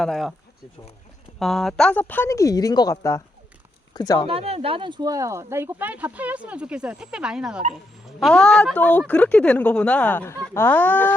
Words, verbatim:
잖아요. 아, 따서 파는 게 일인 것 같다. 그죠? 어, 나는 나는 좋아요. 나 이거 빨리 다 팔렸으면 좋겠어요. 택배 많이 나가게. 아, 또 그렇게 되는 거구나. 아.